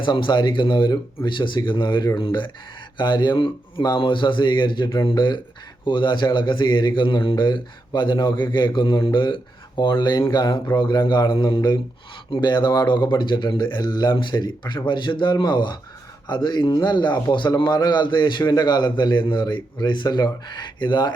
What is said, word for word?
സംസാരിക്കുന്നവരും വിശ്വസിക്കുന്നവരുണ്ട്. കാര്യം മാമോദിസ സ്വീകരിച്ചിട്ടുണ്ട്, കൂദാശകളൊക്കെ സ്വീകരിക്കുന്നുണ്ട്, വചനമൊക്കെ കേൾക്കുന്നുണ്ട്, ഓൺലൈൻ കാ പ്രോഗ്രാം കാണുന്നുണ്ട്, വേദപാഠമൊക്കെ പഠിച്ചിട്ടുണ്ട്, എല്ലാം ശരി. പക്ഷെ പരിശുദ്ധാത്മാവാ അത് ഇന്നല്ല, അപ്പോസ്തലന്മാരുടെ കാലത്ത് യേശുവിൻ്റെ കാലത്തല്ലേ എന്ന് പറയും. Praise the Lord. ഇതാ